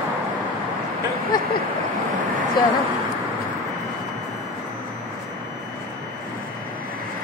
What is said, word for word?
चलो